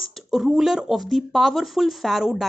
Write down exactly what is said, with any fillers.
ruler of the powerful Pharaoh